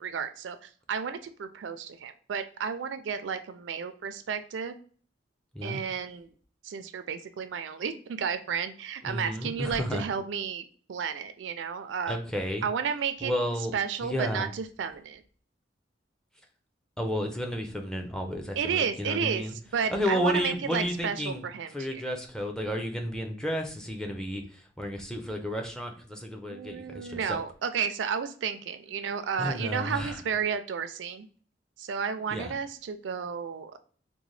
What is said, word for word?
regard. So I wanted to propose to him, but I want to get like a male perspective. Yeah. And since you're basically my only guy friend, I'm asking you like to Mm-hmm. help me plan it, you know? Uh, I Okay. want to make it Well, special, but not yeah. too feminine. Oh, well, it's gonna be feminine always, I It feel like, is, you know it what I mean? is, but Okay, I well, what want are to make you it what are like you special for thinking him for your too. dress code? Like, are you gonna be in a dress? Is he gonna be wearing a suit for like a restaurant? Because that's a good way to get you guys Mm, dressed up. No. Okay, so I was thinking, you know, uh, Oh you know no. how he's very outdoorsy. So I wanted Yeah. us to go.